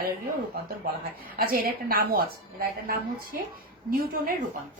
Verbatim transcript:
Galileo রূপান্তর বলা হয়। আচ্ছা, এর একটা নামও আছে, এর একটা নাম হচ্ছে নিউটনের রূপান্তর।